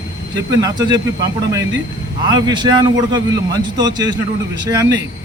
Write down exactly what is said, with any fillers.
చెప్పి నచ్చజెప్పి పంపడం అయింది. ఆ విషయాన్ని కూడా వీళ్ళు మంచితో చేసినటువంటి విషయాన్ని